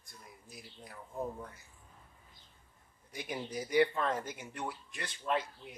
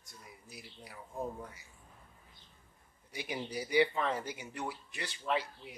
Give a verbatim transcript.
to their native land or homeland. They can, they're, they're fine. They can do it just right where